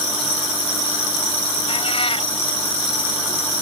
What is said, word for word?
(no speech)